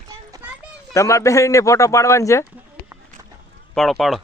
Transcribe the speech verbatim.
તમારે બેન ને ફોટો પાડવાનો છે? પાડો પાડો.